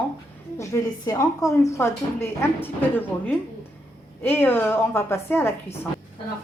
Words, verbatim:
Je vais laisser encore une fois doubler un petit peu de volume et euh, on va passer à la cuisson.